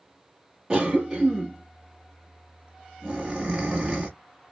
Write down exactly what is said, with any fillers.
(no speech)